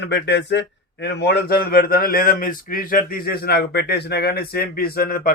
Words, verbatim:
పెట్టేస్తే నేను మోడల్స్ అనేది పెడతాను, లేదా మీరు స్క్రీన్ షాట్ తీసేసి నాకు పెట్టేసినా కానీ సేమ్ పీస్ అనేది